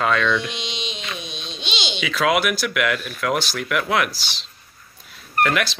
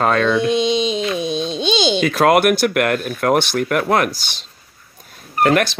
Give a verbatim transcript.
tired. He crawled into bed and fell asleep at once. The next